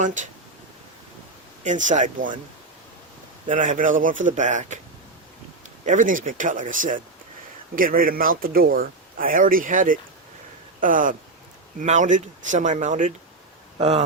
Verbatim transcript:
front inside one. Then I have another one for the back. Everything's been cut, like I said. I'm getting ready to mount the door. I already had it uh, mounted, semi-mounted. Um,